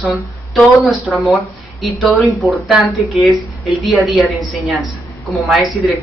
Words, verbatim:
todo nuestro amor y todo lo importante que es el día a día de enseñanza como maestra y directora.